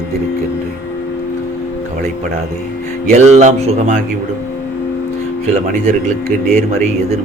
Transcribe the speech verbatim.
இருக்கின்றேன், கவலைப்படாதே, எல்லாம் சுகமாகிவிடும். சில மனிதர்களுக்கு நேர்மறை எதிர்